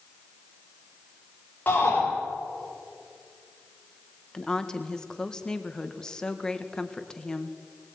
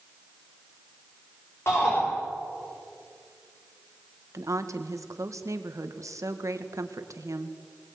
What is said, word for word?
An aunt in his close neighborhood was so great a comfort to him.